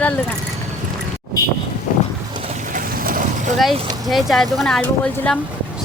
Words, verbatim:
তো গাইস যে চায়ের দোকানে আসবো বলছিলাম